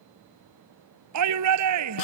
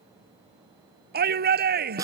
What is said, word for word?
Are you ready?